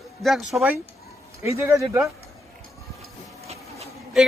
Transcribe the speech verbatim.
দেখ সবাই এই জায়গায় যেটা